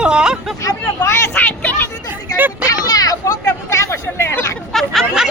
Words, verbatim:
আপনি ভয়ে সাইড করে দিতেছি গাড়ি